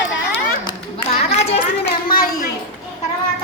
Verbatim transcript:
బాగా చేసింది మీ అమ్మాయి. తర్వాత